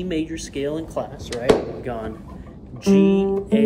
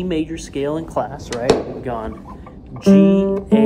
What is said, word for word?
major scale in class, right? We've gone G, A,